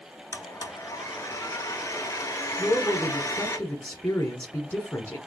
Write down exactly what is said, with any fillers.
Nor will the reflective experience be different if